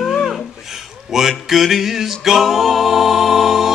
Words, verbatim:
What good is gold?